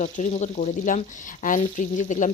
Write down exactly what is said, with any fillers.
চচ্চড়ির মতন করে দিলাম। অ্যান্ড ফ্রিজে দেখলাম